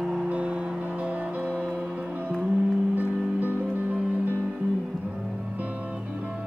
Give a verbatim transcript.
(no speech)